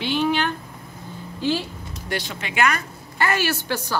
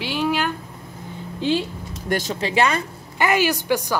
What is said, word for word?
E deixa eu pegar. É isso, pessoal.